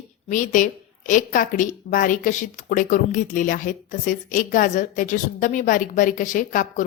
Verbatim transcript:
मी इथे एक काकडी बारीक अशी तुकडे करून घेतलेले आहेत, तसेच एक गाजर त्याचे सुद्धा मी बारीक बारीक असे काप करून